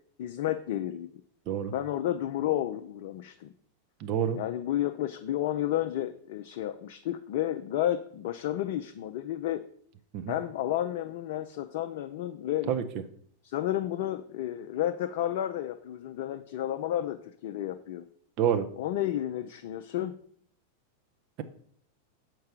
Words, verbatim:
hizmet geliriydi. Doğru. Ben orada dumura uğramıştım. Doğru. Yani bu yaklaşık bir on yıl önce şey yapmıştık ve gayet başarılı bir iş modeli ve hem alan memnun hem satan memnun ve tabii ki. Sanırım bunu e, rent-a-car'lar da yapıyor. Uzun dönem kiralamalar da Türkiye'de yapıyor. Doğru. Onunla ilgili ne düşünüyorsun?